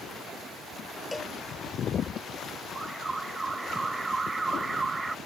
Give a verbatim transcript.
(no speech)